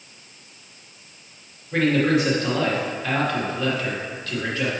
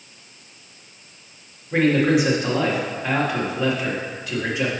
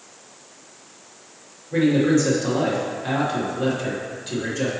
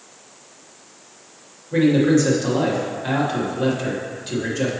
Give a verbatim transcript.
Bringing the princess to life, I ought to have left her to her just